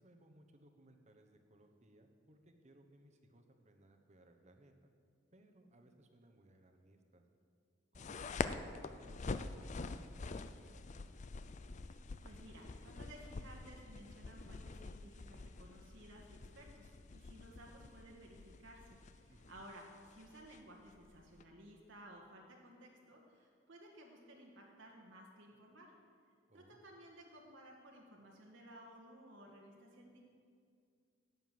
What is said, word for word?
Observo muchos documentales de ecología porque quiero que mis hijos aprendan a cuidar el planeta, pero a veces suenan muy alarmistas. Pues mira, trata de fijarte si mencionan fuentes científicas reconocidas y expertos, y si los datos pueden verificarse. Ahora, si usan lenguaje sensacionalista o falta contexto, puede que busquen impactar más que informar. Trata Oh, también de comparar con información de la ONU o revistas científicas.